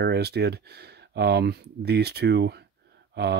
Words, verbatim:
as did um, these two uh,